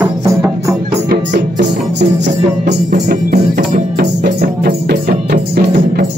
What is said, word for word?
(no speech)